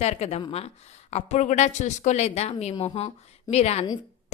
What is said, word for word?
చెప్తారు కదమ్మా, అప్పుడు కూడా చూసుకోలేదా మీ మొహం? మీరు అంత